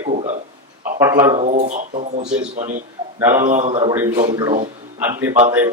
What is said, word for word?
ఎక్కువ కాదు. అప్పట్లాగో మొత్తం మూసేసుకొని నెలల తరబడి ఇంట్లో ఉండడం, అన్ని బంద్